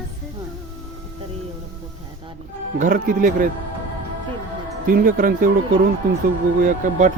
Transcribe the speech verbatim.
घरात किती लेकर आहेत? तीन लेकरांचं एवढं करून तुमचं एका बाट